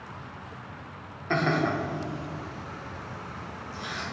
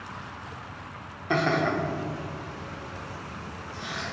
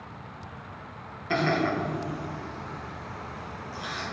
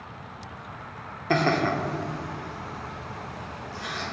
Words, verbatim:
(no speech)